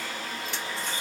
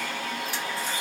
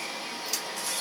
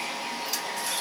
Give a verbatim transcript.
(no speech)